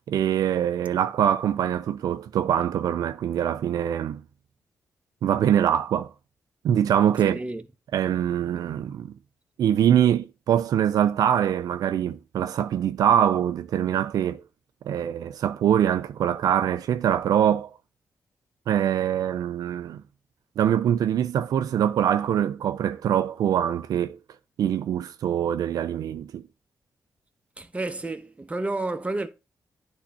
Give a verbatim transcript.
e l'acqua accompagna tutto, tutto quanto per me, quindi alla fine va bene l'acqua. Diciamo che Sì, ehm, i vini possono esaltare magari la sapidità o determinate eh, sapori anche con la carne, eccetera, però ehm, dal mio punto di vista forse dopo l'alcol copre troppo anche il gusto degli alimenti. eh sì, quello, quello è